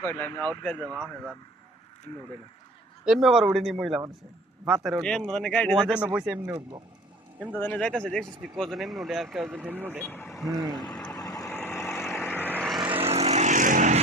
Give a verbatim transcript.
কইলাম আউট গায় যাও আপনি যান এমনি উড়ে না এমনি আবার উড়ে নি মহিলা মানুষ ভাতের উড়ে এমনি জানি গাড়ি ওদের বসে এমনি উঠবো এমনি জানি যাইতাছে দেখছিস তুই কজন এমনি উড়ে আর কেউ এমনি উড়ে হুম